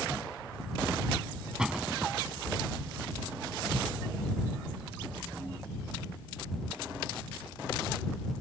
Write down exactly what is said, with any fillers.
(no speech)